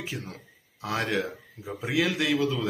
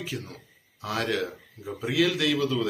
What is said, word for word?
ആര്? ഗബ്രിയേൽ ദൈവദൂതൻ.